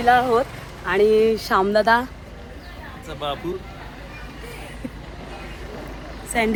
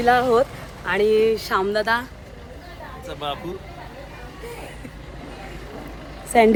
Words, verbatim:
आहोत आणि श्यामदादा बाबू